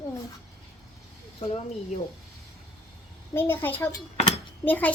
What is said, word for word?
เขาเรียกว่ามีหยกไม่มีใครชอบมีใคร